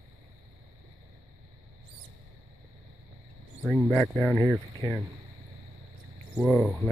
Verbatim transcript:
Bring back down here if you can. Whoa.